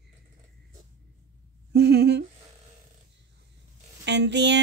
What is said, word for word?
And then